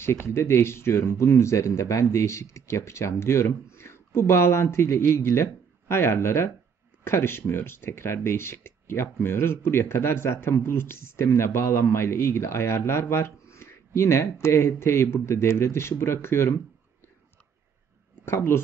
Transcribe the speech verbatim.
şekilde değiştiriyorum. Bunun üzerinde ben değişiklik yapacağım diyorum. Bu bağlantı ile ilgili ayarlara karışmıyoruz. Tekrar değişiklik yapmıyoruz. Buraya kadar zaten bulut sistemine bağlanma ile ilgili ayarlar var. Yine D H T'yi burada devre dışı bırakıyorum. Kablosuz